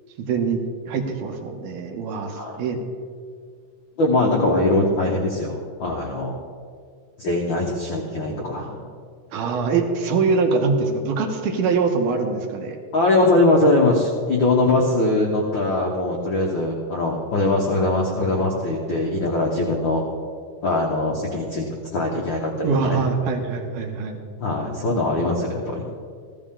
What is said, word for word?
自然に入ってきますもんね。うわー、すげえ。まあ、なんかいろいろ大変ですよ。まあ、あの、全員に挨拶しなきゃいけないとか。ああ、え、そういうなんか、なんていうんですか、部活的な要素もあるんですかね。あります、あります、あります。移動のバス乗ったら、もうとりあえず、あの、おはようございます、おはようございます、おはようございますって言って、言いながら自分の、あの、席について伝えなきゃいけなかったりとかね。はいはいはいはい。はい、そういうのはありますよ、やっぱり。